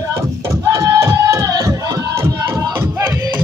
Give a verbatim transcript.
(no speech)